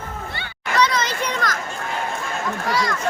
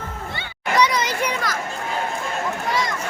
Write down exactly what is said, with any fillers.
Rohit Sharma